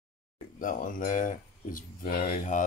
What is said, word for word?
That one there is very hard.